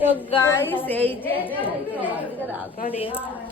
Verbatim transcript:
তো গাইস এই যে